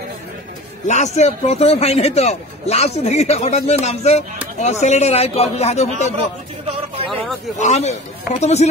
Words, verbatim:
লাস্টে প্রথমে পাই নাই তো লাস্ট দেখি হঠাৎ নামছে ছেলেটা রায় কল হাতে আমি প্রথমে ছিল